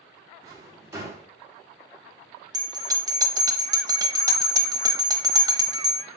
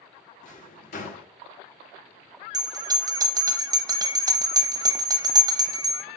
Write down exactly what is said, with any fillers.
(no speech)